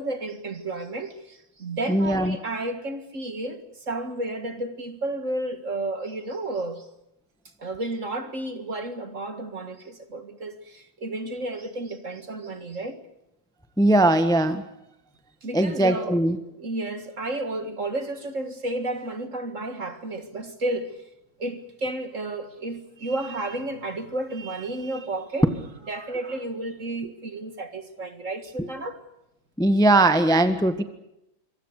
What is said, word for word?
the em- employment, then Yeah. only I can feel somewhere that the people will uh, you know uh, will not be worrying about the monetary support, because eventually everything depends on money, right? Yeah, yeah, Because uh, exactly. yes, I al- always used to say that money can't buy happiness, but still it can. Uh, if you are having an adequate money in your pocket, definitely you will be feeling satisfying, right, Sultana? Yeah, I, I'm totally